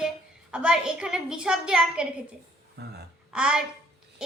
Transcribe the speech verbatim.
আবার এখানে বিশপ দিয়ে আটকে রেখেছে। আর